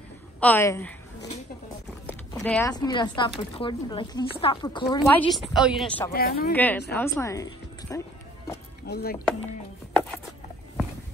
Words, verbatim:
Oh yeah. They asked me to stop recording. Like, can you stop recording? Why'd you? Oh, you didn't stop recording. Yeah, good. I was like, what? I was like,